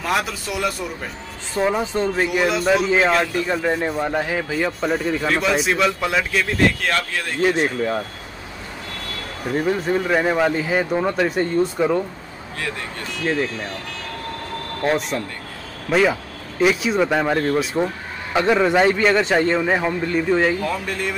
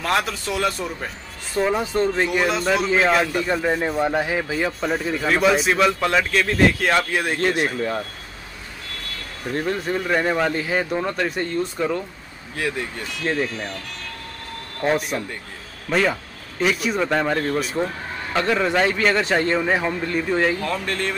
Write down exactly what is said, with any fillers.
मात्र सोलह सौ रूपए सोलह सौ रूपये के अंदर ये आर्टिकल रहने वाला है। भैया पलट के दिखाना, रिवर्सिबल पलट के भी देखिए आप, ये देखिए, ये देख लो यार, रिवर्सिबल रहने वाली है, दोनों तरफ से यूज करो। ये देखिए, ये देख लें आप, ऑसम। भैया एक चीज बताएं हमारे व्यूवर्स को, अगर रजाई भी अगर चाहिए उन्हें, होम डिलीवरी हो जाएगी? Home delivery